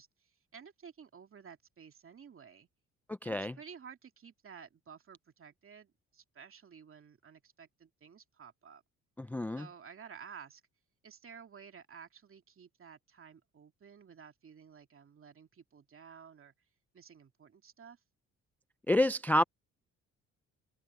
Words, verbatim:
end up taking over that space anyway. And it's Okay. pretty hard to keep that buffer protected, especially when unexpected things pop up. Mm-hmm. So I gotta ask, is there a way to actually keep that time open without feeling like I'm letting people down or missing important stuff? It is common